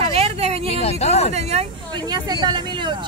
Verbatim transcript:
Verde venía en el micrófono, venía sentada a Emilio.